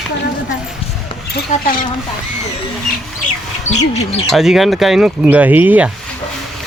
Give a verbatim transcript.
Aji kan kayak nu nggak iya.